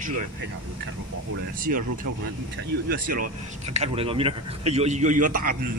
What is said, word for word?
这个拍下就看出保护了，细的时候看不出来，你看越越细了，它看出来个面儿越越越大。